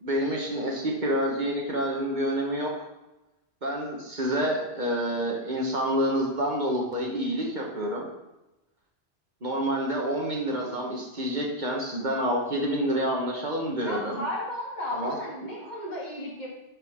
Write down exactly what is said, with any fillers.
Benim için eski kiracı, yeni kiracının bir önemi yok. Ben size e, insanlığınızdan dolayı iyilik yapıyorum. Normalde on bin lira zam isteyecekken sizden altı yedi bin liraya anlaşalım diyorum. Ya pardon da ama sen ne konuda iyilik yapıyorsun?